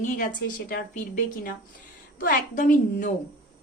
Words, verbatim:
ভেঙে গেছে সেটা আর ফিরবে কিনা, তো একদমই নো।